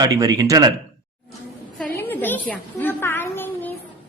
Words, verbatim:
வருகின்றனர்.